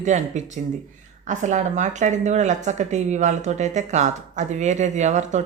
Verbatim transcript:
ఇదే అనిపించింది. అసలు ఆడ మాట్లాడింది కూడా లచ్చక్క టీవీ వాళ్ళతోటైతే కాదు, అది వేరేది ఎవరితో